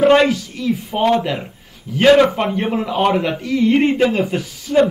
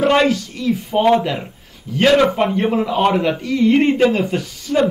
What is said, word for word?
prys u Vader, Here van hemel en aarde, dat u hierdie dinge verslim